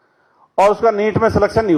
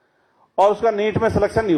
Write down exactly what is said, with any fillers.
और उसका नीट में सिलेक्शन नहीं